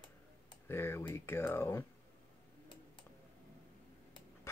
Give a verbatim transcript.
There we go.